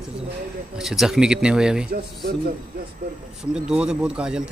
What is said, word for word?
अच्छा, जख्मी कितने हुए अभी? समझो दो तो बहुत काजल थे।